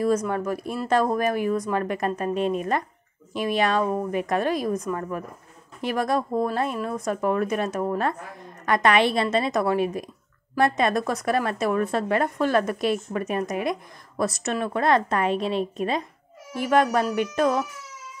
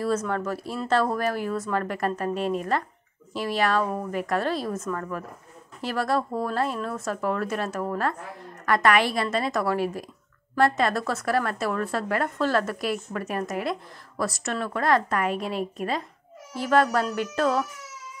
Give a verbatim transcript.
Use ಮಾಡ್ಬೋದು. ಇಂಥ ಹೂವೇ ಯೂಸ್ ಮಾಡಬೇಕಂತಂದೇನಿಲ್ಲ, ನೀವು ಯಾವ ಹೂವು ಬೇಕಾದರೂ ಯೂಸ್ ಮಾಡ್ಬೋದು. ಇವಾಗ ಹೂವನ್ನ ಇನ್ನೂ ಸ್ವಲ್ಪ ಉಳಿದಿರೋಂಥ ಹೂವನ್ನ ಆ ತಾಯಿಗಂತಲೇ ತೊಗೊಂಡಿದ್ವಿ, ಮತ್ತು ಅದಕ್ಕೋಸ್ಕರ ಮತ್ತೆ ಉಳಿಸೋದು ಬೇಡ, ಫುಲ್ ಅದಕ್ಕೆ ಇಕ್ಬಿಡ್ತೀನಿ ಅಂತ ಹೇಳಿ ಅಷ್ಟನ್ನು ಕೂಡ ಅದು ತಾಯಿಗೇ ಇಕ್ಕಿದೆ. ಇವಾಗ ಬಂದುಬಿಟ್ಟು